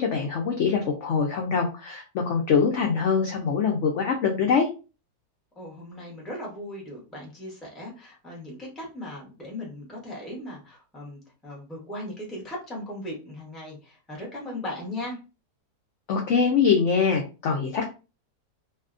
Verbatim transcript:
cho bạn không có chỉ là phục hồi không đâu, mà còn trưởng thành hơn sau mỗi lần vượt qua áp lực nữa đấy. Ồ, hôm nay mình rất là vui được bạn chia sẻ, ờ, những cái cách mà để mình có thể mà, ờm, ờ, vượt qua những cái thử thách trong công việc hàng ngày. Ờ, rất cảm ơn bạn nha. OK, hông có gì nha, còn gì thắc